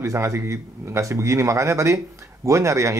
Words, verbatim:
bisa ngasih ngasih begini. Makanya tadi gue nyari yang